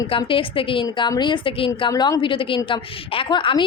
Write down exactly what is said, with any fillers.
Income, text থেকে income, reels থেকে income, long video থেকে ইনকাম। এখন আমি